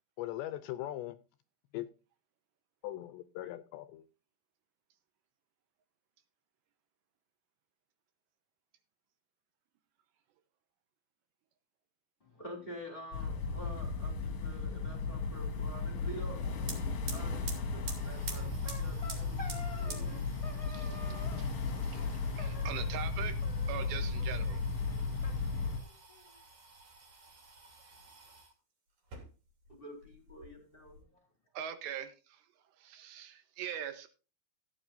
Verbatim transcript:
or the letter to Rome, it, hold on, I got to call him. Okay, um, uh, and that's my first one. Leo, on the topic or just in general? A bit of people, you know. Okay. Yes.